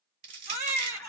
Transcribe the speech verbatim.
(no speech)